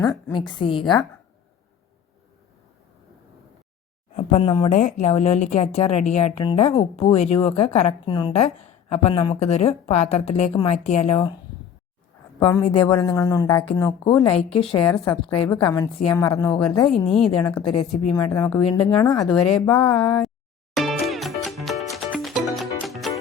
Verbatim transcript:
Mix ചെയ്യുക. അപ്പം നമ്മുടെ ലവലോലിക്ക അച്ചാർ റെഡി ആയിട്ടുണ്ട്. ഉപ്പും എരിവുമൊക്കെ കറക്റ്റിനുണ്ട്. അപ്പം നമുക്കിതൊരു പാത്രത്തിലേക്ക് മാറ്റിയാലോ. അപ്പം ഇതേപോലെ നിങ്ങളൊന്ന് ഉണ്ടാക്കി നോക്കൂ. ലൈക്ക്, ഷെയർ, സബ്സ്ക്രൈബ്, കമൻറ്റ്സ് ചെയ്യാൻ മറന്നു പോകരുത്. ഇനി ഇത് കണക്കത്തെ റെസിപ്പിയുമായിട്ട് നമുക്ക് വീണ്ടും കാണാം. അതുവരെ ബായ്.